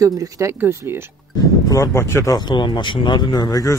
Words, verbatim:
gömrükdə gözləyir. Bunlar Bakıya daxil olan maşınlardır, növbə gözləyir.